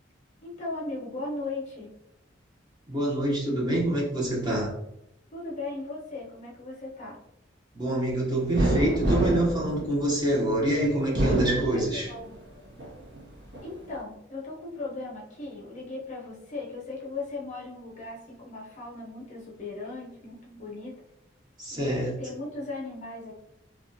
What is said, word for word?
Então, amigo, boa noite. Boa noite, tudo bem? Como é que você tá? Tudo bem? E você? Como é que você tá? Bom, amigo, eu tô perfeito, tô melhor falando com você agora. E aí, como é que anda as Ai, que coisas? bom. Então, eu tô com um problema aqui. Eu liguei pra você, que eu sei que você mora em um lugar assim com uma fauna muito exuberante, muito bonita, e tem Certo. muitos animais aqui.